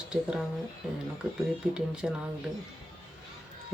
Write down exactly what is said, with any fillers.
வச்சுட்டுக்கிறாங்க. எனக்கு BP tension ஆகுது.